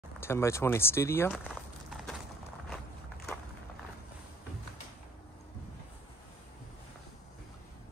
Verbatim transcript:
ten by twenty studio.